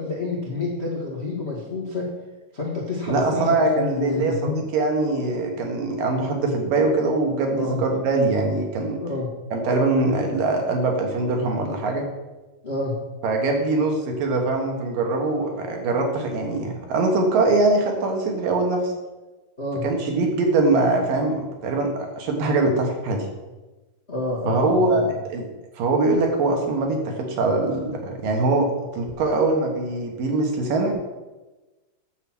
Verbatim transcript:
لان كميه تلج رهيبه ملفوفه، فانت بتسحب لا اصل انا السحب. كان ليا ليا صديق يعني كان عنده حد في دبي وكده وجاب اه سيجار غالي يعني كان اه كان تقريبا العلبة ب ألفين درهم ولا حاجة. اه فجاب لي نص كده فاهم ممكن نجربه. جربت خ- يعني انا تلقائي يعني خدت على صدري اول نفس. اه فكان شديد جدا ما فاهم تقريبا اشد حاجة دوقتها في حياتي. اه فهو اه ال- ال- فهو بيقول لك هو اصلا ما بيتاخدش على ال... يعني هو تلقائي اول ما بي... بيلمس لسانك